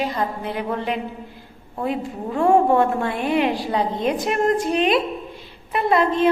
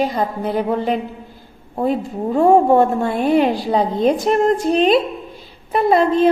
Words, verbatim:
হাত নেড়ে বললেন, ওই বুড়ো বদমায়েশ লাগিয়েছে বুঝি? তা লাগিয়ে